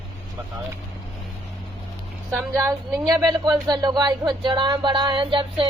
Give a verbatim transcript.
समझा नहीं है बिल्कुल से लोग आई घुचड़ा बड़ा है जब से